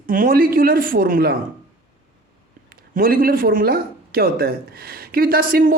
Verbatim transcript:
molecular formula, molecular formula क्या होता है कि द सिंबल